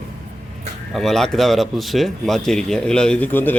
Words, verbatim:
ஆமாம், லாக்கு தான் வேறு புதுசு மாற்றிருக்கேன். இதில் இதுக்கு வந்து